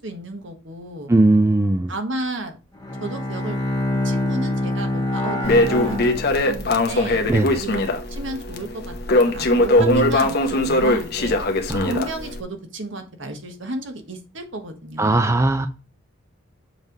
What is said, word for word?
수 있는 거고 음. 아마 저도 기억을 친구는 제가 뭐 매주 네 차례 방송해드리고 네. 있습니다. 치면 좋을 것 같아요. 그럼 지금부터 오늘 방송 순서를 시작하겠습니다. 분명히 저도 그 친구한테 말실수 한 적이 있을 거거든요. 아하.